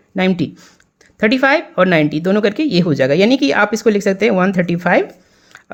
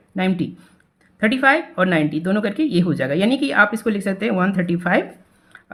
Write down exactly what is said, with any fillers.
ninety, thirty five और ninety दोनों करके ये हो जाएगा, यानी कि आप इसको लिख सकते हैं वन थर्टी फाइव